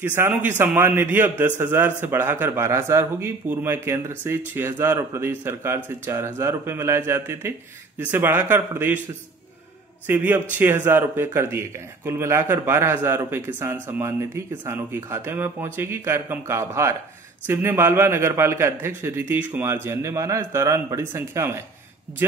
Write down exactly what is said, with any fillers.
किसानों की सम्मान निधि अब दस हजार से बढ़ाकर बारह हजार होगी। पूर्व में केंद्र से छह हजार और प्रदेश सरकार से चार हजार रुपये मिलाए जाते थे, जिसे बढ़ाकर प्रदेश से भी अब छह हजार रुपये कर दिए गए हैं। कुल मिलाकर बारह हजार रुपये किसान सम्मान निधि किसानों के खाते में पहुंचेगी। कार्यक्रम का आभार सिवनी मालवा नगर पालिका अध्यक्ष रितेश कुमार जैन ने माना। इस दौरान बड़ी संख्या में